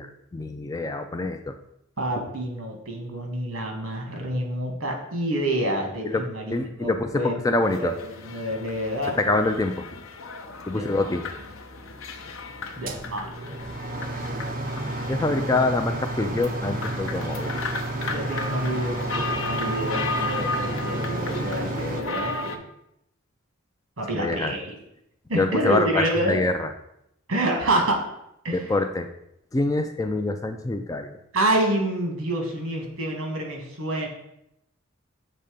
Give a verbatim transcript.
Ni idea, o poner esto. Papi, no tengo ni la más remota idea de Y lo, y- y lo puse porque suena bonito. Se está acabando el tiempo. Y puse Doti. Ya fabricaba la marca Peugeot antes de automóvil. Papi, la Play. Yo puse batallas de guerra. Deporte. ¿Quién es Emilio Sánchez Vicario? Ay, Dios mío, este nombre me suena.